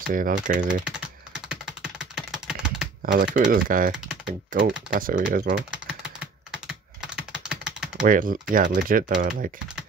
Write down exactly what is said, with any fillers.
See, that was crazy. I was like, who is this guy? The goat. That's who he is, bro. Wait, yeah, legit though. Like,